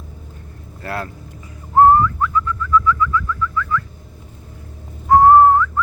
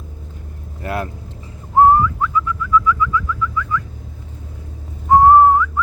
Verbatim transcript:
Yan.